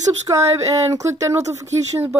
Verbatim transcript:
subscribe and click that notification button.